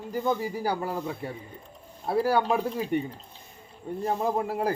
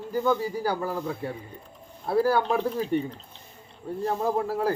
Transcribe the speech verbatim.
അന്തിമ വിധി നമ്മളാണ് പ്രഖ്യാപിക്കുന്നത്. അവരെ നമ്മുടെ അടുത്ത് കിട്ടിയിരിക്കണം. ഇനി നമ്മളെ പെണ്ണുങ്ങളെ